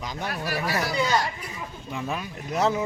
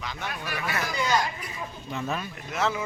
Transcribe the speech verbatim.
Bandang orangnya. Bandang?